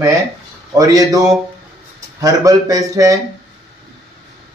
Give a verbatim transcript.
है और ये दो हर्बल पेस्ट है।